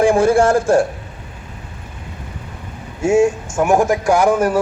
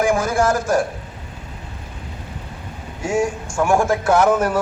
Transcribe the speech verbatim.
ഒരു കാലത്ത് ഈ സമൂഹത്തെ കാർന്നു നിന്ന്